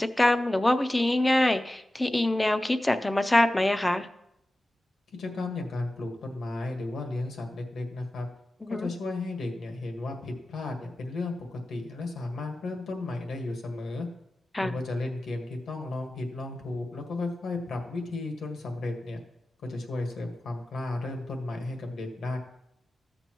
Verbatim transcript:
จกรรมหรือว่าวิธีง่ายๆที่อิงแนวคิดจากธรรมชาติไหมอะคะกิจกรรมอย่างการปลูกต้นไม้หรือว่าเลี้ยงสัตว์เล็กๆนะครับอือฮึก็จะช่วยให้เด็กเนี่ยเห็นว่าผิดพลาดเนี่ยเป็นเรื่องปกติและสามารถเริ่มต้นใหม่ได้อยู่เสมอหรือว่าค่ะจะเล่นเกมที่ต้องลองผิดลองถูกแล้วก็ค่อยๆปรับวิธีจนสำเร็จเนี่ยก็จะช่วยเสริมความกล้าเริ่มต้นใหม่ให้กับเด็กได้